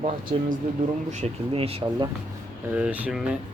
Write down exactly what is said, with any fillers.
Bahçemizde durum bu şekilde inşallah. Ee, şimdi